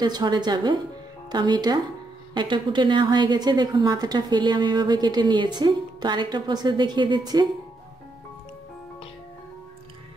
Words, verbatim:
এটা ছড়ে যাবে। তো আমি এটা একটা কুটে নেওয়া হয়ে গেছে, দেখুন মাথাটা ফেলে আমি এভাবে কেটে নিয়েছি। তো আরেকটা প্রসেস দেখিয়ে দিচ্ছি।